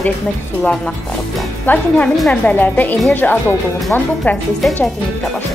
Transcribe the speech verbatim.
etmək üsullarını axtarıblar. Lakin həmin mənbələrdə enerji az olduğundan bu prosesdə çətinlik də baş verir.